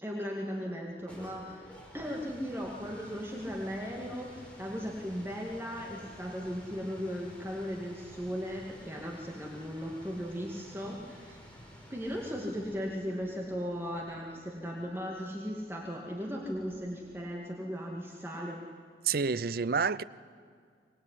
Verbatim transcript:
è un grande cambiamento, ma ti dirò, quando sono scesa all'aereo la cosa più bella è stata sentire proprio il calore del sole, perché ad Amsterdam non l'ho proprio visto. Quindi non so se tu effettivamente sei mai stato ad Amsterdam, ma se ci sei stato, hai notato questa differenza proprio abissale? Sì, sì, sì, ma anche